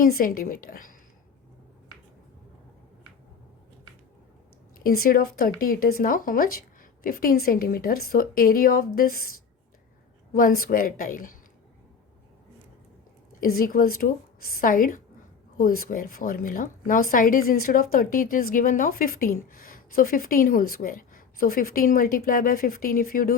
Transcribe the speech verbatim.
तीन centimetre instead of thirty it is now how much? fifteen centimeters. So area of this one square tile is equals to side whole square formula. Now side is instead of thirty it is given now fifteen. So fifteen whole square. So fifteen multiplied by fifteen if you do